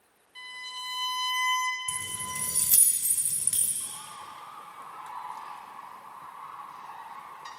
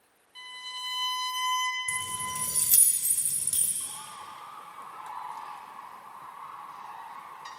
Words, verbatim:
(no speech)